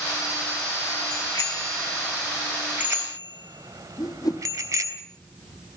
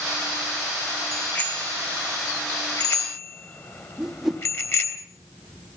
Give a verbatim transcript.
(no speech)